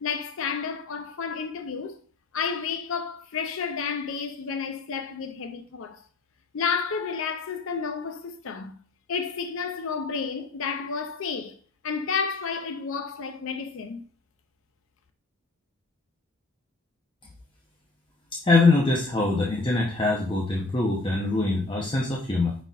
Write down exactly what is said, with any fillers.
like stand up or fun interviews, I wake up fresher than days when I slept with heavy thoughts. Laughter relaxes the nervous system. It signals your brain that you are safe, and that's why it works like medicine. Have you noticed how the internet has both improved and ruined our sense of humor?